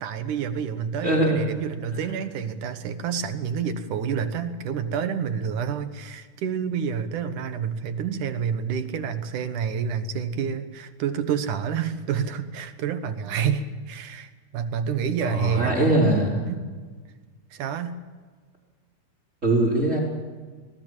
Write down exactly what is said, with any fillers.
Tại bây giờ ví dụ mình tới những cái địa điểm du lịch nổi tiếng đấy thì người ta sẽ có sẵn những cái dịch vụ du lịch á, kiểu mình tới đó mình lựa thôi. Chứ bây giờ tới Đồng Nai là mình phải tính xem là bây giờ mình đi cái làng xe này đi làng xe kia. Tôi tôi tôi sợ lắm. tôi tôi, tôi rất là ngại. Mà mà tôi nghĩ giờ Ờ, hè ha, ý là, sao á. ừ, ý là